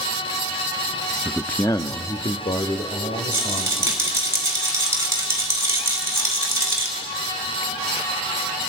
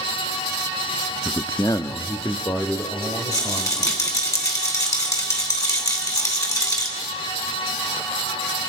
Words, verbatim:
With the piano, he can play with all the parts.